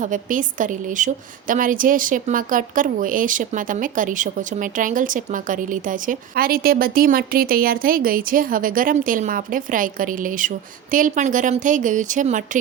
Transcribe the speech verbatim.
હવે પીસ કરી લઈશું। તમારે જે શેપમાં કટ કરવું હોય એ શેપમાં તમે કરી શકો છો। મેં ટ્રાયંગલ શેપમાં કરી લીધા છે। આ રીતે બધી મટરી તૈયાર થઈ ગઈ છે। હવે ગરમ તેલમાં આપણે ફ્રાય કરી લઈશું। તેલ પણ ગરમ થઈ ગયું છે। મટરી